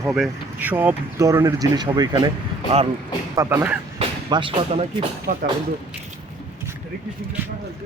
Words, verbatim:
হবে, সব ধরনের জিনিস হবে এখানে। আর পাতা না, বাঁশ পাতা না কি পাতা কিন্তু